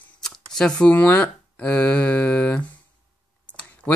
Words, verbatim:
Ça fait au moins... Euh... Ouais,